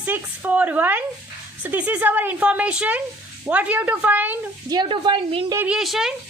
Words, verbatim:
six four one. So this is our information. What we have to find? We have to find mean deviation.